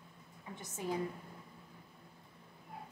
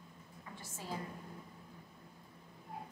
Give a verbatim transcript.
I'm just saying,